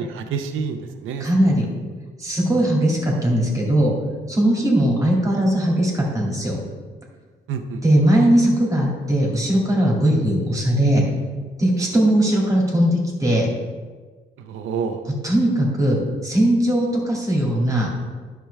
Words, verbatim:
激しいんですね。かなり、すごい激しかったんですけど、その日も相変わらず激しかったんですよ。うんうん。で、前に柵があって、後ろからはぐいぐい押され、で、人も後ろから飛んできて、おお。もうとにかく戦場を溶かすような